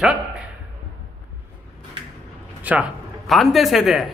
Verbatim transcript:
자, 자 반대 세대